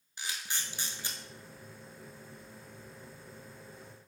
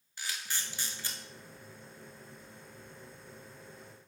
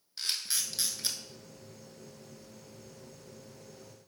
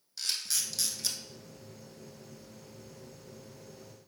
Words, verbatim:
(no speech)